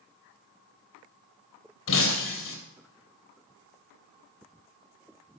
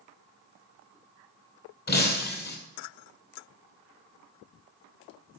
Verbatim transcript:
(no speech)